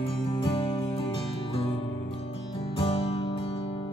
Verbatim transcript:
(no speech)